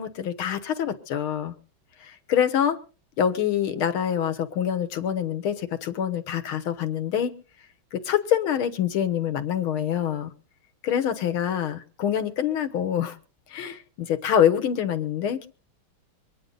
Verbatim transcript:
것들을 다 찾아봤죠. 그래서 여기 나라에 와서 공연을 두 번 했는데 제가 두 번을 다 가서 봤는데 그 첫째 날에 김지혜 님을 만난 거예요. 그래서 제가 공연이 끝나고 인제 다 외국인들만 있는데